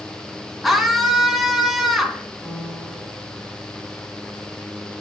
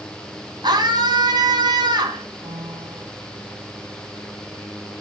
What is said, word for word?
(no speech)